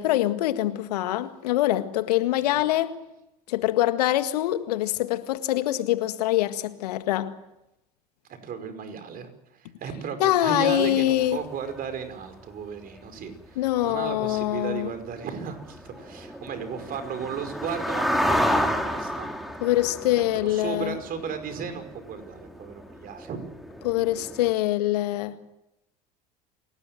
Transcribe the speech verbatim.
Però io un po' di tempo fa avevo letto che il maiale, cioè per guardare su, dovesse per forza di cose tipo sdraiarsi a terra. È proprio il maiale. È proprio il maiale che non può Dai! guardare in alto, poverino, sì. Non ha la possibilità di No! guardare in alto. O meglio, può farlo con lo sguardo, ma Povere sopra, stelle, sopra di sé non può guardare, povero maiale. povere stelle.